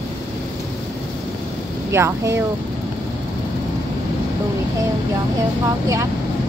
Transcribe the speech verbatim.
Giò heo, đùi heo, giò heo ngon kia anh.